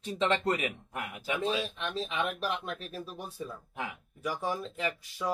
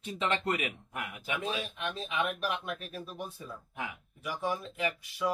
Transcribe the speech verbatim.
চিন্তাটা করেন। হ্যাঁ, আমি আমি আরেকবার আপনাকে কিন্তু বলছিলাম, হ্যাঁ, যখন একশো